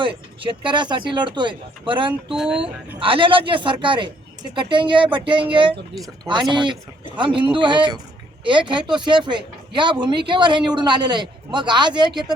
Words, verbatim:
शेतकऱ्यासाठी लढतोय, परंतु आलेलं जे सरकार आहे ते कटेंगे बटेंगे आणि हम हिंदू है एक है तो सेफ है या भूमिकेवर हे निवडून आलेलं आहे। मग आज एक